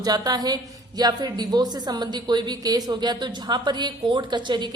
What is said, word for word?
जाता है या फिर डिवोर्स से संबंधित कोई भी केस हो गया, तो जहां पर ये कोर्ट कचहरी